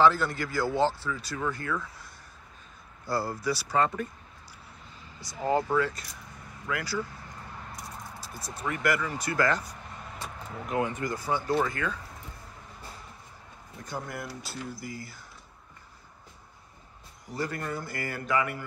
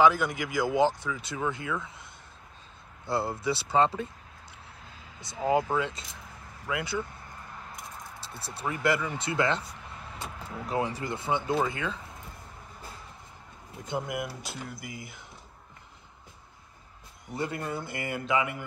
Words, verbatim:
I'm going to give you a walkthrough tour here of this property. It's all brick rancher. It's a three bedroom, two bath. We'll go in through the front door here. We come into the living room and dining room.